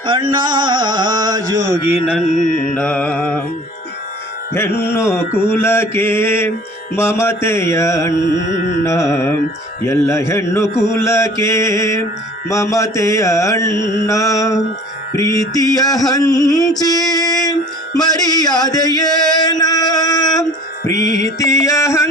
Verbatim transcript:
ಅಣ್ಣ ಜೋಗಿ ನನ್ನ ಹೆಣ್ಣು ಕುಲಕ್ಕೆ ಮಮತೆಯ ಅಣ್ಣ, ಎಲ್ಲ ಹೆಣ್ಣು ಕುಲಕ್ಕೆ ಮಮತೆಯ ಅಣ್ಣ, ಪ್ರೀತಿಯ ಹಂಚಿ ಮರ್ಯಾದೆಯೇನ ಪ್ರೀತಿಯ